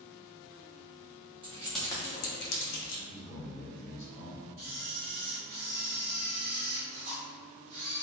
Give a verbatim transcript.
Keep going, baby. It's calm.